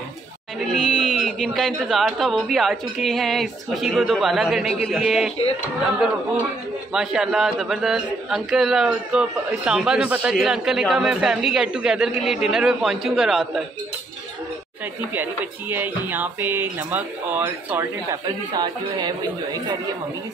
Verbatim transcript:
Finally जिनका इंतज़ार था वो भी आ चुके हैं इस खुशी को दोबारा करने के लिए। अंकल बब्बू माशाल्लाह ज़बरदस्त। अंकल को इस्लामाबाद में पता चला, अंकल ने कहा मैं फैमिली गेट टुगेदर के लिए डिनर में पहुंचूंगा रात तक। इतनी प्यारी बच्ची है ये, यहाँ पे नमक और सॉल्ट एंड पेपर के साथ जो है वो इंजॉय कर रही है मम्मी की